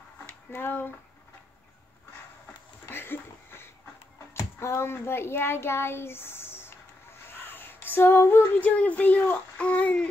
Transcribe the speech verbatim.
No. um, but yeah, guys. So I will be doing a video on